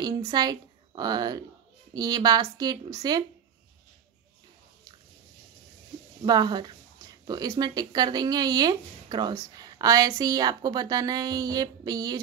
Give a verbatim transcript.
Inside और ये basket से बाहर, तो इसमें टिक कर देंगे ये क्रॉस। ऐसे ही आपको बताना है ये ये